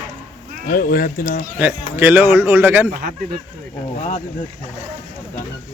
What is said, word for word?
ওই হাত দিন কেলে উল্টা কেন হাত দিয়ে ধরতে